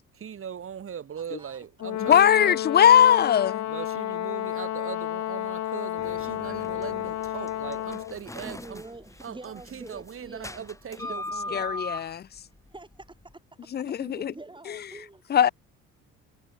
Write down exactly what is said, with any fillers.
Keno on here, blood. Like, I'm Words, well. Bro, she removed me out the other room on my cousin, man. She's not even letting me talk. Like, I'm steady asking. I'm, I'm, I'm Keno. When did I ever text your phone? Scary ass.